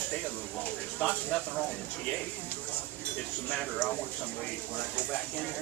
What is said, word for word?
Stay a little longer. It's not nothing wrong with T A. It's a matter I want somebody, when I go back in there,